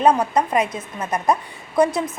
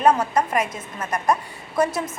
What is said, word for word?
ఇలా మొత్తం ఫ్రై చేసుకున్న తర్వాత కొంచెం